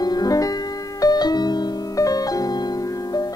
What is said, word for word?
(no speech)